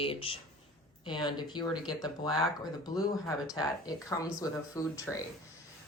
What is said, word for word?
page. And if you were to get the black or the blue habitat, it comes with a food tray.